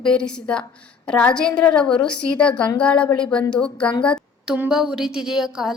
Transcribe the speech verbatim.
ಬೇರಿಸಿದ. ರಾಜೇಂದ್ರರವರು ಸೀದಾ ಗಂಗಾಳ ಬಳಿ ಬಂದು, ಗಂಗಾ ತುಂಬ ಉರಿತಿದೆಯ ಕಾಲು